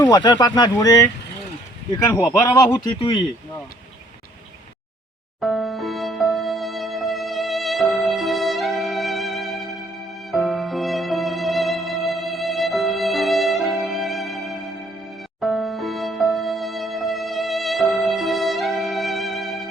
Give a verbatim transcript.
water park ના જોડે એકન હોભર આવા હું થી તું